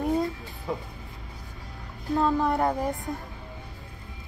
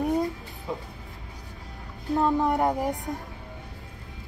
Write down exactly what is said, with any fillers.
No, no era de ese.